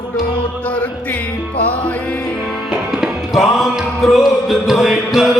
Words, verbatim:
ਧਰਤੀ ਪਾਈ ਕਾਮ ਕ੍ਰੋਧ ਦੋਇ ਕਰ